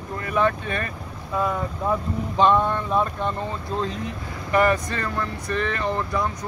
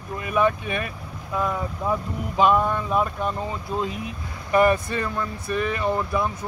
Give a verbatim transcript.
जो इलाके हैं दादू, भान, लाड़कानो, जोही, सेमन से और जामसो